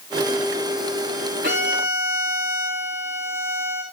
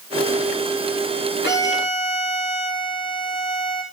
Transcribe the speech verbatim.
(no speech)